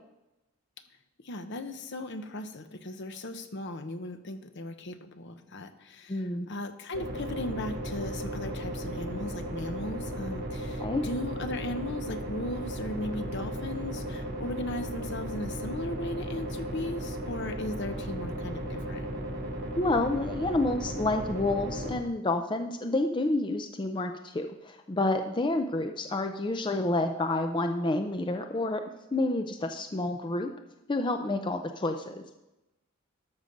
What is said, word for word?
Yeah, that is so impressive because they're so small and you wouldn't think that they were capable of that. Mm. Uh, kind of pivoting back to some other types of animals like mammals, um, Okay. do other animals like wolves or maybe dolphins organize themselves in a similar way to answer bees, or is their teamwork kind of different? Well, animals like wolves and dolphins, they do use teamwork too, but their groups are usually led by one main leader or maybe just a small group who help make all the choices.